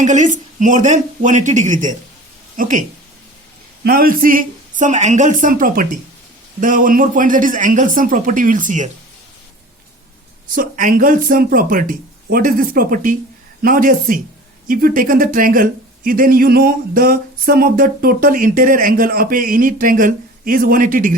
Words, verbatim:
angle is more than one hundred eighty degree there. Okay. Now we'll see some angle sum property. The one more point, that is angle sum property, we'll see here. So angle sum property. What is this property? Now just see. If you taken the triangle, you, then you know the sum of the total interior angle of a any triangle is one hundred eighty degree.